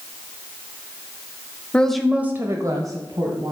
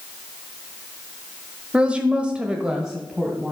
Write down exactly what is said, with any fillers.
Rose, you must have a glass of port wine.